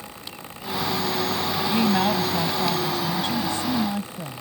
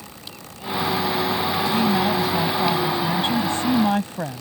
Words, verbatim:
Came out as my father imagined to see my friend.